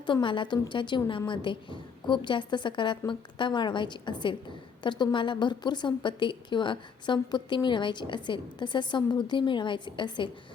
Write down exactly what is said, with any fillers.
तुम्हाला तुमच्या जीवनामध्ये खूप जास्त सकारात्मकता वाढवायची असेल, तर तुम्हाला भरपूर संपत्ती किंवा संपत्ती मिळवायची असेल, तसंच समृद्धी मिळवायची असेल